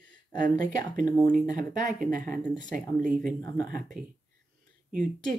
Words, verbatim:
Um, they get up in the morning, they have a bag in their hand and they say, I'm leaving, I'm not happy. You did